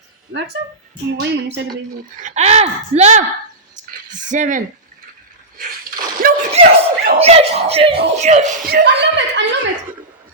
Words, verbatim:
WhatsApp? Why man said be? Ah, la. Seven. No, yes, yes, yes, yes, yes. Unlock it, unlock it.